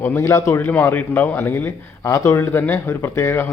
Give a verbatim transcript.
ഒന്നുകിൽ ആ തൊഴിൽ മാറിയിട്ടുണ്ടാവും, അല്ലെങ്കിൽ ആ തൊഴിൽ തന്നെ ഒരു പ്രത്യേക